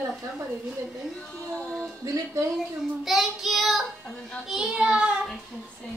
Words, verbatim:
Apa deh, Dile, thank you. Dile, thank you. Thank you. Iya.